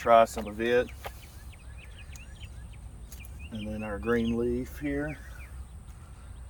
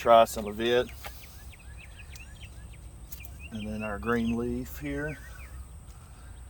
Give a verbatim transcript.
try some of it. And then our green leaf here.